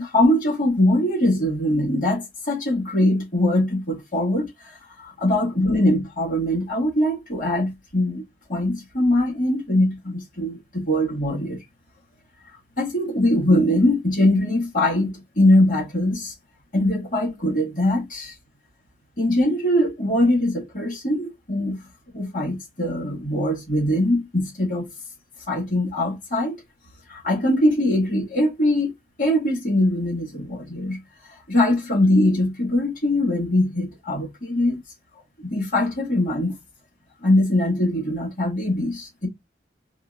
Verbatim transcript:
How much of a warrior is a woman? That's such a great word to put forward about women empowerment. I would like to add few points from my end when it comes to the word warrior. I think we women generally fight inner battles, and we're quite good at that. In general, warrior is a person who, who fights the wars within instead of fighting outside. I completely agree. Every every single woman is a warrior. Right from the age of puberty, when we hit our periods, we fight every month unless and until we do not have babies.